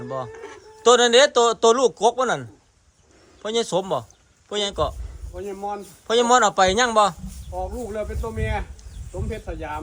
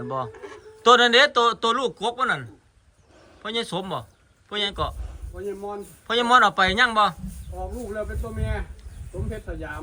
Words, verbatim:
บ่ตัวนั้นเด้ตัวตัวลูกกกวะนั่นพ่อใหญ่สมบ่พ่อใหญ่เกาะพ่อใหญ่มอนพ่อใหญ่มอนเอาไปยังบ่ออกลูกแล้วเป็นตัวเมียสมเพชรสยาม